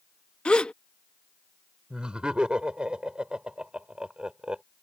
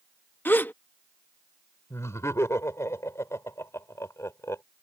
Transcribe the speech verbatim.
(no speech)